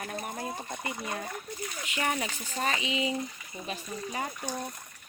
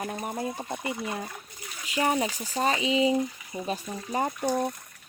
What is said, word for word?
ng mama yung kapatid niya. Siya nagsasaing, hugas ng plato,